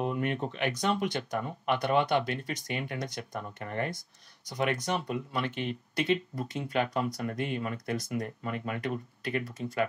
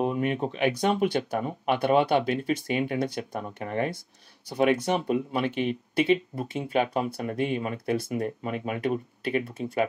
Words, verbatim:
మీకు ఒక ఎగ్జాంపుల్ చెప్తాను, ఆ తర్వాత ఆ బెనిఫిట్స్ ఏంటనేది చెప్తాను. ఓకేనా గైస్? సో ఫర్ ఎగ్జాంపుల్ మనకి టికెట్ బుకింగ్ ప్లాట్ఫామ్స్ అనేది మనకి తెలిసిందే, మనకి మల్టిపుల్ టికెట్ బుకింగ్ ప్లాట్ఫామ్స్